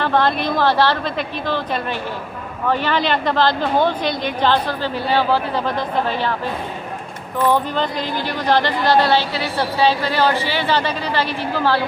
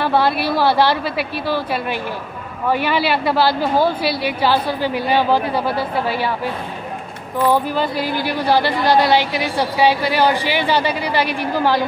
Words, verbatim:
बाहर गई हूँ, हज़ार रुपये तक की तो चल रही है और यहाँ लियाकताबाद में होल सेल रेट चार सौ रुपये मिल रहे हैं। बहुत ही ज़बरदस्त है भाई यहाँ पे। तो अभी बस मेरी वीडियो को ज़्यादा से ज़्यादा लाइक करें, सब्सक्राइब करें और शेयर ज़्यादा करें ताकि जिनको मालूम